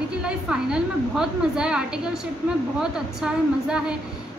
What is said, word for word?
देखिए guys final में बहुत मज़ा है, आर्टिकल शिप में बहुत अच्छा है, मज़ा है।